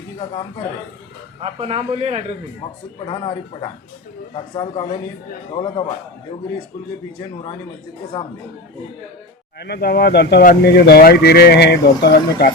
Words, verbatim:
का काम कर रहे हैं। आपका नाम बोलिए, एड्रेस बोलिए। मकसूद पठान, आरिफ पठान, टकसाल कॉलोनी, दौलताबाद, देवगिरी स्कूल के पीछे नूरानी मस्जिद के सामने। अहमदाबाद, दौलताबाद में जो दवाई दे रहे हैं, दौलताबाद में